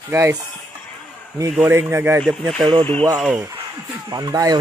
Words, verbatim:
Guys, mie gorengnya guys, dia punya telur dua oh. Pandai oh.